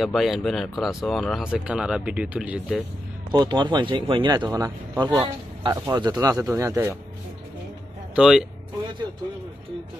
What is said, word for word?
bayan benar kelas on orang hasilkan arah video tu lihat deh. Oh tuan puan cing puan ini lah tu kan? Tuan puan, ah jatuh nasi tu ni ada yo. Toi.